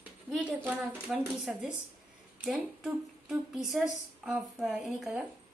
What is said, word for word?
we take one of one piece of this, then two two pieces of uh, any color.